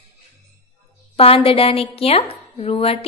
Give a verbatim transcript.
પાંદડાને ક્યાંક રૂંવાટી